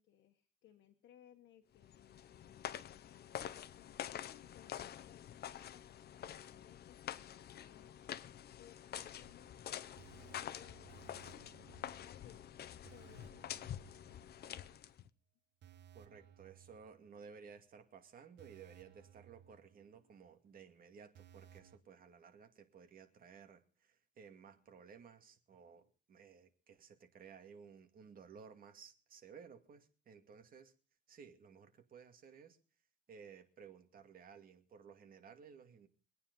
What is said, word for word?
que, que me entrene, que... Correcto, eso no debería de estar pasando y deberías de estarlo corrigiendo como de inmediato, porque eso pues a la larga te podría traer eh, más problemas o eh, que se te crea ahí un, un dolor más severo, pues. Entonces, sí, lo mejor que puedes hacer es eh, preguntarle a alguien. Por lo general, en los, gim-